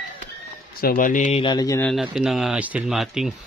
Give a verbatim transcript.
So bali lalagyan na natin ng uh, steel matting.